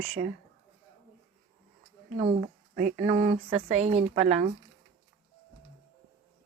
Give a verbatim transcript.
siya. Nung, nung sasaingin pa lang.